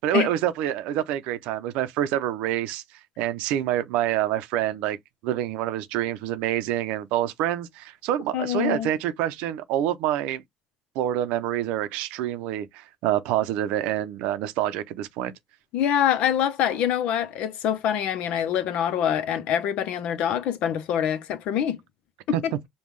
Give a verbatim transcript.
but it, it was definitely it was definitely a great time. It was my first ever race, and seeing my my uh, my friend like living one of his dreams was amazing, and with all his friends. So oh. so yeah, to answer your question, all of my Florida memories are extremely uh, positive and uh, nostalgic at this point. Yeah, I love that. You know what? It's so funny. I mean, I live in Ottawa, and everybody and their dog has been to Florida except for me.